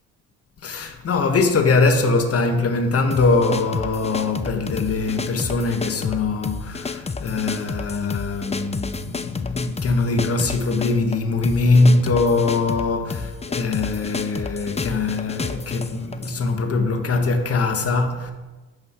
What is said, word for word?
No, ho visto che adesso lo sta implementando per delle persone che sono ehm, che hanno dei grossi problemi di movimento, eh, che, che sono proprio bloccati a casa